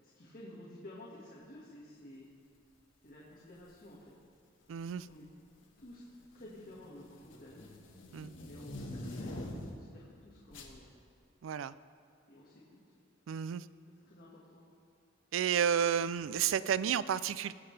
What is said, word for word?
Ce qui fait une grosse différence, et ça veut, c'est, c'est, c'est la considération en fait. Mm-hmm. On est tous très différents dans notre groupe d'amis, mm. et on considère tous comme on est. Voilà. Et on s'écoute. Mm-hmm. C'est très important. Et euh, cet ami en particulier